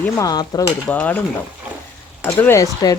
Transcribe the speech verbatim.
ഈ മാത്രം ഒരുപാടുണ്ടാവും. അത് വേസ്റ്റായിട്ട്